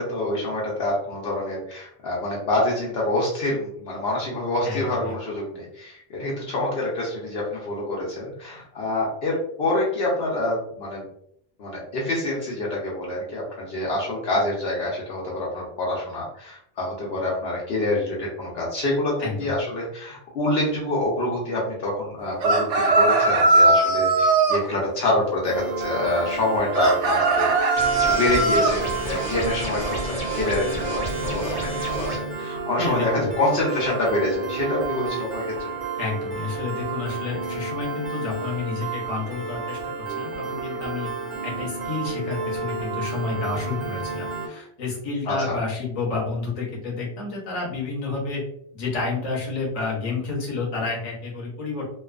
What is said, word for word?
তো ওই সময়টাতে আর কোন ধরনের আ মানে বাজে চিন্তা বা অস্থির মানে মানসিকভাবে অস্থির হওয়ার একদমই, কোন সুযোগ নেই। এটা কিন্তু চমৎকার একটা স্ট্র্যাটেজি আপনি ফলো করেছেন। আ এরপরে কি আপনার আ মানে মানে এফিসিয়েন্সি যেটাকে বলে আরকি আপনার যে আসল কাজের জায়গা সেটা হতে পারে আপনার পড়াশোনা বা হতে পারে আপনার কেরিয়ার রিলেটেড কোন কাজ। সেগুলোতে কি একদমই। আসলে উল্লেখযোগ্য অগ্রগতি আপনি তখন আ পরিলক্ষিত করেছেন? যে আসলে গেম খেলাটা ছাড়ার পরে দেখা যাচ্ছে আ সময়টা আপনার হাতে কিছু বেড়ে গিয়েছে। যেমন গেমের সময়টা হচ্ছে আপনার ক্যারিয়ার রিলেটেড অনেক কথা বলেন নাই, কথা বলেছেন। অনেক হ্যাঁ, সময় দেখা দেখুন যায় কনসেনট্রেশনটা বেড়ে যায়। সেটাও কি হয়েছিল আপনার ক্ষেত্রে? একদমই। আসলে দেখুন আসলে সে সময় কিন্তু যখন আমি নিজেকে কন্ট্রোল করার চেষ্টা করছিলাম, তখন কিন্তু আমি একটা স্কিল শেখার পেছনে কিন্তু সময় দেওয়া শুরু করেছিলাম। যে স্কিলটা আচ্ছা। আ শিখবো বা বন্ধুদের ক্ষেত্রে দেখতাম যে তারা বিভিন্নভাবে যে টাইমটা আসলে আ গেম খেলছিল তারা একে, একে করে পরিবর্তন